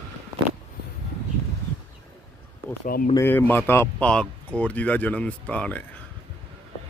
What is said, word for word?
ਉਹ ਸਾਹਮਣੇ ਮਾਤਾ ਭਾਗ ਕੌਰ ਜੀ ਦਾ ਜਨਮ ਸਥਾਨ ਹੈ।